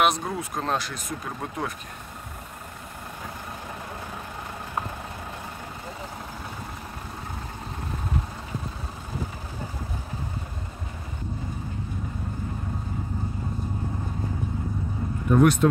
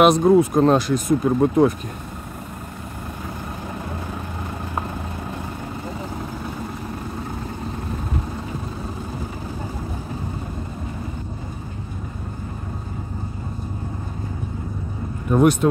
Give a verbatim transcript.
Разгрузка нашей супер бытовки. Выставка.